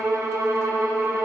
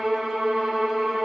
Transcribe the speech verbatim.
(no speech)